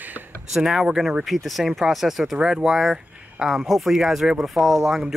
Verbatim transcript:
So now we're going to repeat the same process with the red wire. Um, hopefully you guys are able to follow along. I'm doing